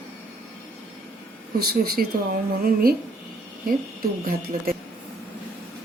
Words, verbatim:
खुसखुशीत व्हावं म्हणून मी हे तूप घातलं. ते